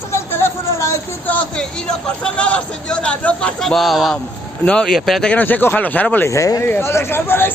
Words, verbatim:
El teléfono la de ciento doce y no pasa nada, señora, no pasa va, nada. Va. No, y espérate que no se cojan los árboles, ¿eh? No, los árboles